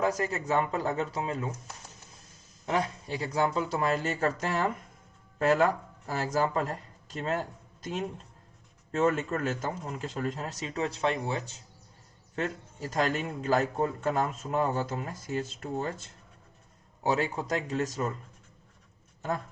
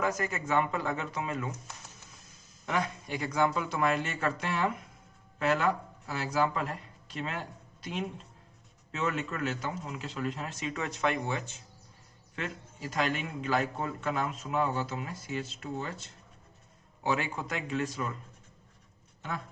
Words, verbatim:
बस एक एग्जांपल अगर तो मैं लूँ, है ना, एक एग्जांपल तुम्हारे लिए करते हैं हम। पहला एग्जांपल है कि मैं तीन प्योर लिक्विड लेता हूँ, उनके सॉल्यूशन है सी to H five O H, फिर इथाइलिन ग्लाइकोल का नाम सुना होगा तुमने, C H two O H, और एक होता है ग्लिसरॉल, है ना।